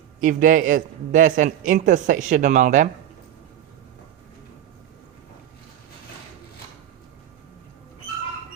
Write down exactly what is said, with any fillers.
if there is there's an intersection among them,